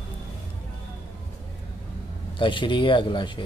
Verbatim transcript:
तशरीह अगला शेर।